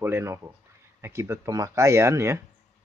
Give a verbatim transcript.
Lenovo. Akibat pemakaian ya,